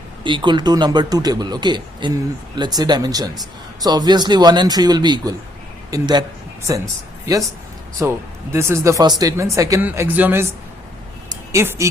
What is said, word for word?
equal to number two table, okay, in let's say dimensions. So obviously one and three will be equal in that sense. Yes, so this is the first statement. Second axiom is if